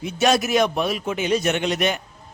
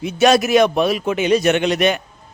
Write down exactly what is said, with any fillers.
ವಿದ್ಯಾಗಿರಿಯ ಬಾಗಲಕೋಟೆಯಲ್ಲಿ ಜರುಗಲಿದೆ.